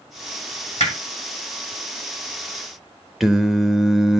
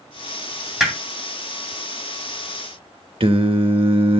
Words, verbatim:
Do